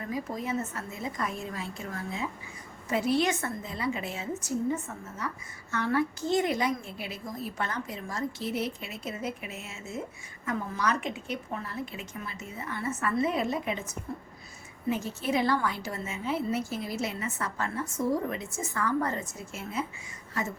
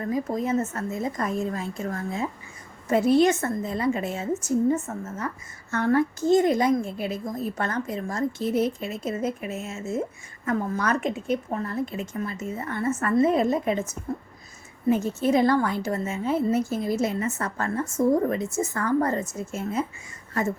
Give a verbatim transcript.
எல்லாருமே போய் அந்த சந்தையில் காய்கறி வாங்கிக்கிடுவாங்க. பெரிய சந்தையெல்லாம் கிடையாது, சின்ன சந்தை தான். ஆனால் கீரைலாம் இங்கே கிடைக்கும். இப்போலாம் பெரும்பாலும் கீரையே கிடைக்கிறதே கிடையாது. நம்ம மார்க்கெட்டுக்கே போனாலும் கிடைக்க மாட்டேங்குது. ஆனால் சந்தைகளில் கிடச்சிடும். இன்றைக்கி கீரைலாம் வாங்கிட்டு வந்தாங்க. இன்றைக்கி எங்கள் வீட்டில் என்ன சாப்பாடுனா சோறு வடித்து சாம்பார் வச்சுருக்கேங்க. அது